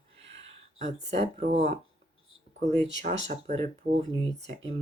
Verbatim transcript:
Це про коли чаша переповнюється емоціями.